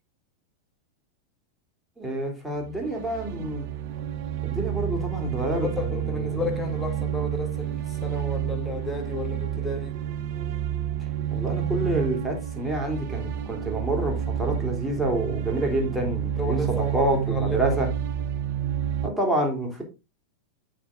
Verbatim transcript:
آه، فالدنيا بقى الدنيا برضو طبعا طب اتغيرت. انت انت بالنسبة لك يعني الأحسن بقى مدرسة الثانوي ولا الإعدادي ولا الابتدائي؟ والله انا كل الفئات السنيه عندي كانت كنت بمر بفترات لذيذه وجميله جدا هو بين لسه والله صداقات بتتعلم. ومدرسه. آه طبعا في